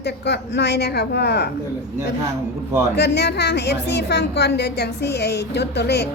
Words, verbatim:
จะกดหน่อยนะคะพ่อแนวทางของคุณพ่อเกินแนวทางให้ เอฟ ซี ฟังก่อนเดี๋ยวจังซี่ไอ้จดตัวเลข